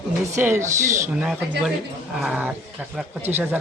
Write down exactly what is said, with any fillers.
নিচে সোনা একত ভরি আর এক লাখ পঁচিশ হাজার